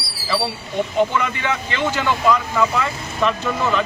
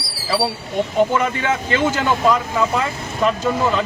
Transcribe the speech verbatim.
এবং অপরাধীরা কেউ যেন পার না পায় তার জন্য